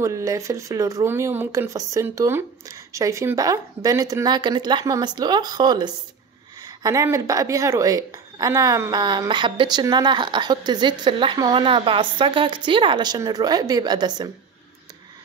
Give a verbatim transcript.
والفلفل الرومي وممكن فصين توم. شايفين بقى بانت انها كانت لحمه مسلوقه خالص. هنعمل بقى بيها رقاق. انا ما حبيتش ان انا احط زيت في اللحمه وانا بعصجها كتير علشان الرقاق بيبقى دسم.